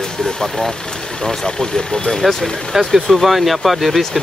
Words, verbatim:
de le patron, donc ça pose des problèmes. Est-ce est-ce que souvent il n'y a pas de risque